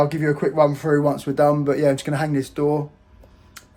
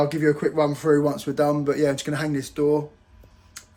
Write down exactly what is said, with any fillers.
I'll give you a quick run through once we're done, but yeah, I'm just going to hang this door